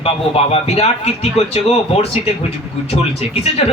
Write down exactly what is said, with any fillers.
বাবু বাবা বিরাট কীর্তি করছে গো, বড়শিতে ঝুলছে কিসের জন্য?